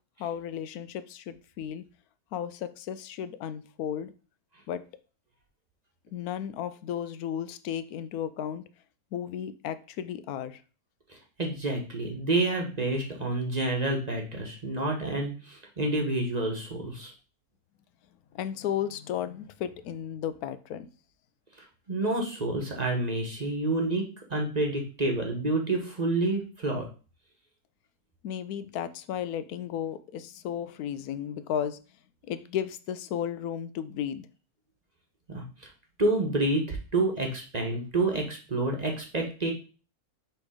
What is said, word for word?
how relationships should feel, how success should unfold, but none of those rules take into account who we actually are. Exactly. They are based on general patterns, not an individual souls. And souls don't fit in the pattern. No souls are messy, unique, unpredictable, beautifully flawed. Maybe that's why letting go is so freezing because it gives the soul room to breathe. Yeah. To breathe, to expand, to explore, expect